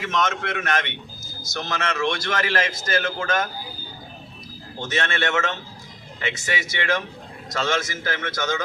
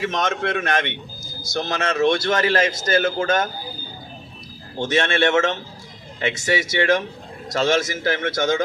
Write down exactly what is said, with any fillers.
మారు పేరు navy. So మన రోజువారీ లైఫ్ స్టైల్లో కూడా ఉదయాన్నే లేవడం, ఎక్సర్సైజ్ చేయడం, చదవాల్సిన టైంలో చదవడం,